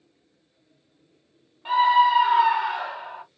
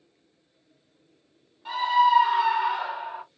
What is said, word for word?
(no speech)